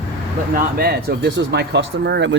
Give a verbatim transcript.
but not bad. So if this was my customer that was